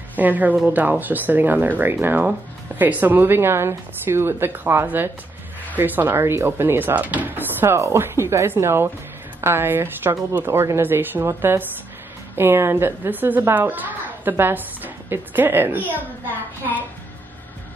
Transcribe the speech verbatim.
And her little doll's just sitting on there right now. Okay, so moving on to the closet. Gracelyn already opened these up. So, you guys know I struggled with organization with this. And this is about the best it's getting.